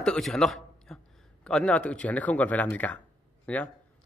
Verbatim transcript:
tự chuyển thôi, ấn tự chuyển thì không cần phải làm gì cả nhé.